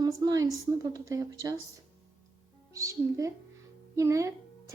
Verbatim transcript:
Aynısını burada da yapacağız. Şimdi yine